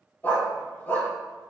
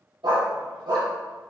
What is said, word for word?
(no speech)